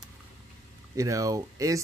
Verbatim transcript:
You know, is